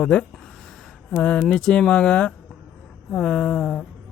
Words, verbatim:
நிச்சயமாக